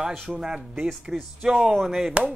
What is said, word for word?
Abaixo na descrizione. Bom